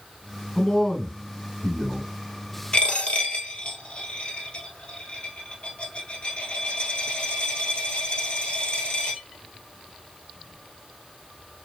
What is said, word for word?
Come on, he yelled.